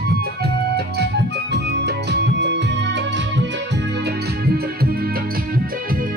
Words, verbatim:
(no speech)